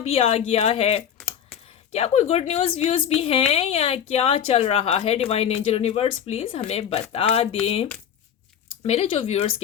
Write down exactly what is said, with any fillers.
भी आ गया है। क्या कोई गुड न्यूज़ व्यूज़ भी हैं या क्या चल रहा है? डिवाइन एंजल यूनिवर्स प्लीज़ हमें बता दें। मेरे जो व्यूअर्स